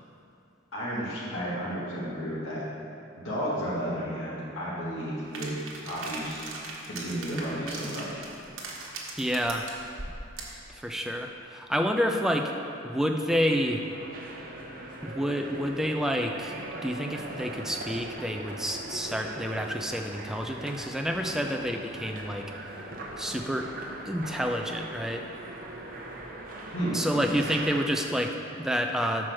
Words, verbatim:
I understand. I one hundred percent agree with that. Dogs, on the other hand, I believe would probably just continue to love you so much. Yeah, for sure. I wonder if like would they would would they like do you think if they could speak they would start they would actually say like intelligent things? Because I never said that they became like super intelligent, right? Hmm. So like you think they would just like that uh